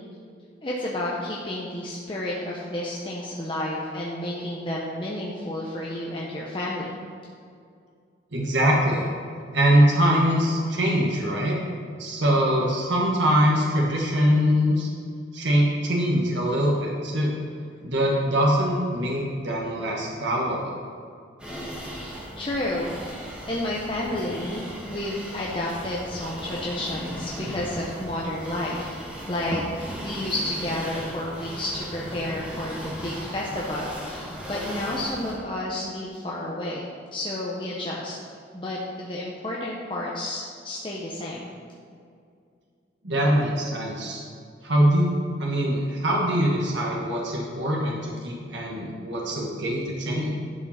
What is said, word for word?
It's about keeping the spirit of these things alive and making them meaningful for you and your family. Exactly. And times change, right? So sometimes traditions cha- change a little bit too. That doesn't make them less valuable. True. In my family, we've adapted some traditions because of modern life. Like, we used to gather for weeks to prepare for the big festival. But now some of us live far away, so we adjust. But the important parts stay the same. That makes sense. How do I mean, how do you decide what's important to keep and what's okay to change?